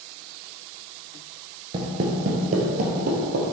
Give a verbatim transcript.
(no speech)